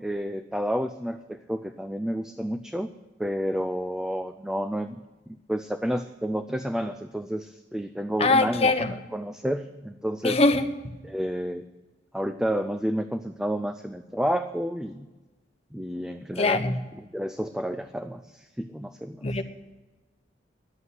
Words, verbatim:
Eh, Tadao es un arquitecto que también me gusta mucho, pero no, no, pues apenas tengo tres semanas, entonces, y tengo un Ah, año claro. para conocer, entonces, eh, ahorita más bien me he concentrado más en el trabajo y, y en general Claro. ingresos para viajar más y conocer más. Me